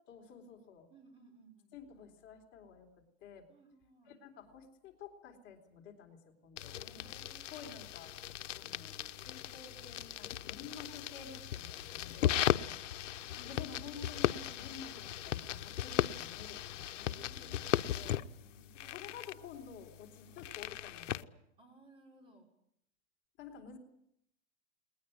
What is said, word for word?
とそうそうそう、うんうんうん、きちんと保湿はした方がよくって、うんうん、でなんか保湿に特化したやつも出たんですよ今度。すごいなんか水性系になんか粘膜系リップみたいなので、それも本当になんか粘膜だったりとか発色が出るっていうそれだと今度落ちちょっと落ちたんですよ。ああなるほど。なんかむ